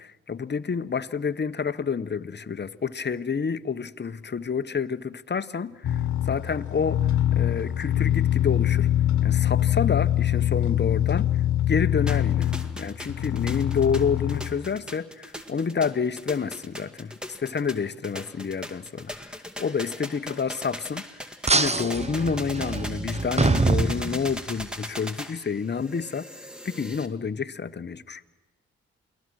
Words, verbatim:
Ya bu dediğin, başta dediğin tarafa döndürebilir işi biraz. O çevreyi oluşturur, çocuğu o çevrede tutarsan zaten o e, kültür gitgide oluşur. Yani sapsa da işin sonunda oradan geri döner yine. Yani çünkü neyin doğru olduğunu çözerse onu bir daha değiştiremezsin zaten. İstesen de değiştiremezsin bir yerden sonra. O da istediği kadar sapsın. Yine doğrunun ona inandığını, vicdanın doğrunun ne olduğunu çözdüyse, inandıysa bir gün yine ona dönecek zaten mecbur.